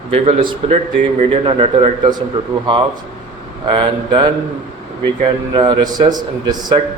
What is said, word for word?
We will split the median and lateral rectus into two halves, and then we can uh, recess and dissect